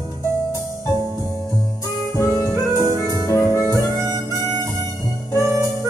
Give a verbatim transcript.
(no speech)